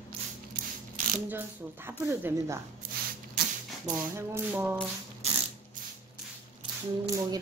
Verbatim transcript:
금전수 다 뿌려도 됩니다. 뭐 행운목, 행운목이